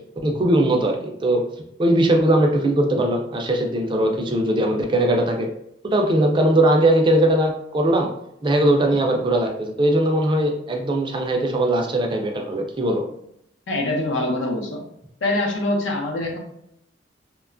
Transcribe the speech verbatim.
মানে খুবই উন্নত আর কি। তো ওই বিষয়গুলো আমরা একটু ফিল করতে পারলাম। আর শেষের দিন ধরো কিছু যদি আমাদের কেনাকাটা থাকে ওটাও কিনলাম, কারণ ধরো আগে আগে কেনাকাটা না করলাম দেখা গেলো ওটা নিয়ে আবার ঘোরা লাগতেছে। তো এই জন্য মনে হয় একদম সাংহাইকে সবার লাস্টে রাখাই বেটার হবে, কি বলো? হ্যাঁ, এটা তুমি ভালো কথা বলছো। তাইলে আসলে হচ্ছে আমাদের এখন